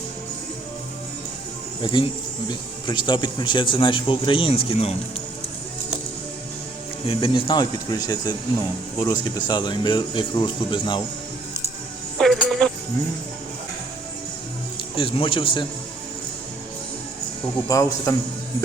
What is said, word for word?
Як він прочитав підключитися, значить по-українськи, ну. Він би не знав, як підключитися, ну, по-русски писало, він би як руску би знав. Mm. Ти змучився, покупався там.